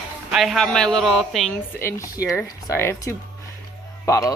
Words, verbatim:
I have my little things in here. Sorry, I have two bottles.